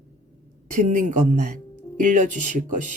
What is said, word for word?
듣는 것만 일러주실 것이오.